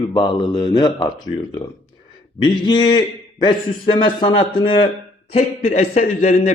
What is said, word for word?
bağlılığını artırıyordu. Bilgi ve süsleme sanatını tek bir eser üzerinde